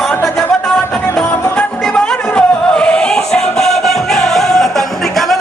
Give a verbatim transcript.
(no speech)